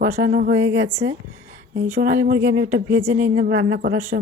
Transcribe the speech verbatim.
কষানো হয়ে গেছে। এই সোনালী মুরগি আমি একটা ভেজে নিই রান্না করার সময়।